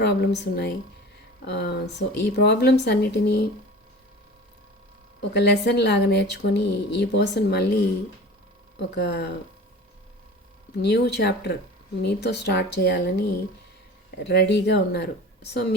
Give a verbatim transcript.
Problems ఉన్నాయి. So ఈ problems అన్నిటినీ ఒక లెసన్ లాగా నేర్చుకొని ఈ పర్సన్ మళ్ళీ ఒక న్యూ చాప్టర్ మీతో స్టార్ట్ చేయాలని రెడీగా ఉన్నారు. సో